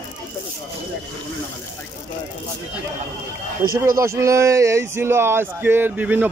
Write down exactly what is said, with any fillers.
এই ছিল আজকের বিভিন্ন